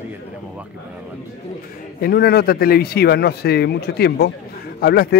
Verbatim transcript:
Tenemos básquet para rato. En una nota televisiva no hace mucho tiempo hablaste